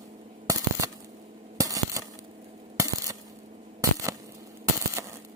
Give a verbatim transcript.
(no speech)